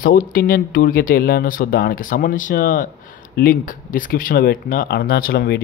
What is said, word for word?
South Indian టూర్కి అయితే వెళ్ళాను. సో దానికి సంబంధించిన లింక్ డిస్క్రిప్షన్లో పెట్టిన అరుణాచలం వీడియో